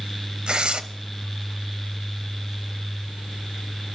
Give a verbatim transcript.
(no speech)